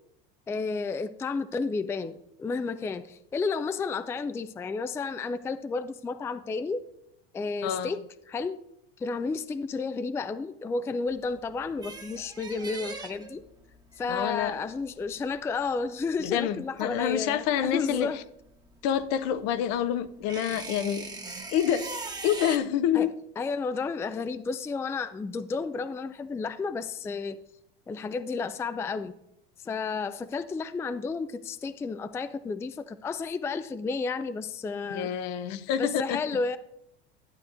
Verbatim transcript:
آه، الطعم التاني بيبان مهما كان، الا لو مثلا القطعيه نظيفه. يعني مثلا انا اكلت برضو في مطعم تاني آه، اه. ستيك حلو. كانوا عاملين ستيك بطريقه غريبه قوي. هو كان ويل دان طبعا، ما باكلوش ميديوم ويل ولا الحاجات دي. اه لا، فعشان مش مش هناكل اه مش هناكل دم. لحمه انا نيه مش يعني. عارفه، انا الناس اللي بالظبط. تقعد تاكله وبعدين اقول لهم جماعه يعني ايه ده، ايه ده؟ أي- ايوه الموضوع بيبقى غريب. بصي هو انا ضدهم برغم ان انا بحب اللحمه، بس آه، الحاجات دي لا صعبه قوي. ف... فكلت اللحمه عندهم، كانت ستيك، القطعيه كانت نظيفه، كانت اه صحيح ب ألف جنيه يعني، بس آه، ياه. بس حلو يعني.